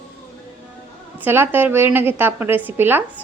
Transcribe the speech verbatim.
चला तर वेळ न घेता आपण रेसिपीला